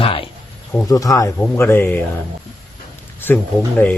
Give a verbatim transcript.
ถ่ายโค้งสุดท้ายผมก็ได้ซึ่งผมได้